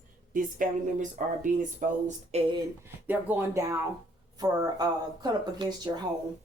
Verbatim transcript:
These family members are being exposed and they're going down for uh, cut up against your home.